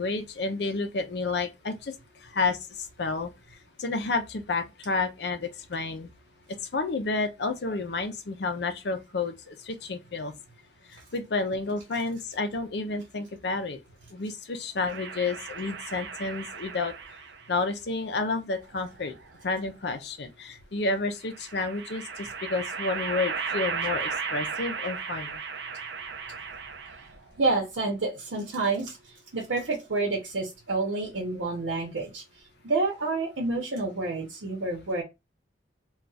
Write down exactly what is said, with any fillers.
language and they look at me like I just cast a spell. Then I have to backtrack and explain. It's funny, but also reminds me how natural code switching feels. With bilingual friends, I don't even think about it. We switch languages mid sentence without noticing. I love that comfort. Random question. Do you ever switch languages just because one word feels more expressive or fun? Yes, and sometimes the perfect word exists only in one language. There are emotional words, humor words,